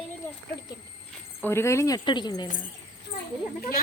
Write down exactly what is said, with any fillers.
ഒരു കയ്യിൽ ഞെട്ടടിക്കണ്ടേന്ന്